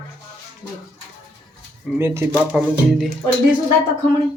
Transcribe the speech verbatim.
મેથી બાફા મૂકી દીધી ઓલી ડીશ ઉતાર તો ખમણી